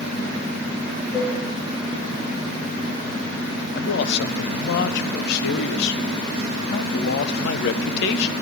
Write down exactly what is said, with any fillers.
I've lost something much more serious. I've lost my reputation.